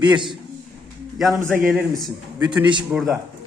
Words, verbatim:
Bir. Yanımıza gelir misin? Bütün iş burada.